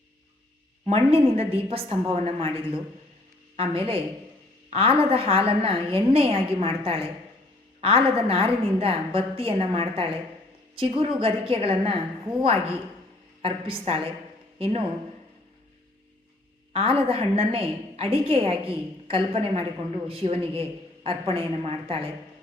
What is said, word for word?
ಮಣ್ಣಿನಿಂದ ದೀಪಸ್ತಂಭವನ್ನು ಮಾಡಿದ್ಲು. ಆಮೇಲೆ ಆಲದ ಹಾಲನ್ನು ಎಣ್ಣೆಯಾಗಿ ಮಾಡ್ತಾಳೆ. ಆಲದ ನಾರಿನಿಂದ ಬತ್ತಿಯನ್ನು ಮಾಡ್ತಾಳೆ. ಚಿಗುರು ಗರಿಕೆಗಳನ್ನು ಹೂವಾಗಿ ಅರ್ಪಿಸ್ತಾಳೆ. ಇನ್ನು ಆಲದ ಹಣ್ಣನ್ನೇ ಅಡಿಕೆಯಾಗಿ ಕಲ್ಪನೆ ಮಾಡಿಕೊಂಡು ಶಿವನಿಗೆ ಅರ್ಪಣೆಯನ್ನು ಮಾಡ್ತಾಳೆ.